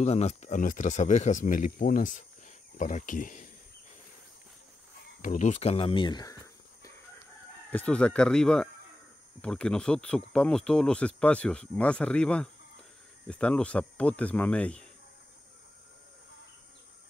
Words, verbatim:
Ayudan a nuestras abejas meliponas para que produzcan la miel. Estos de acá arriba, porque nosotros ocupamos todos los espacios. Más arriba están los zapotes mamey.